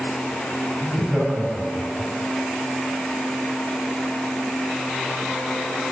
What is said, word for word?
(no speech)